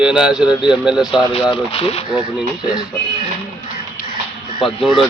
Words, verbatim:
Srinivasa Reddy MLA sir గారు వచ్చి opening చేస్తారు. పద్మూడో